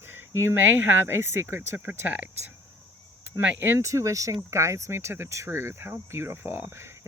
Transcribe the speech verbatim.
You may have a secret to protect. My intuition guides me to the truth. How beautiful.